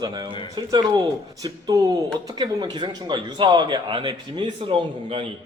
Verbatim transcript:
잖아요. 네. 실제로 집도 어떻게 보면 기생충과 유사하게 안에 비밀스러운 공간이